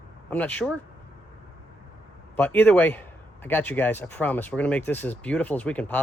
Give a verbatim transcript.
I'm not sure. But either way, I got you guys. I promise. We're going to make this as beautiful as we can possibly.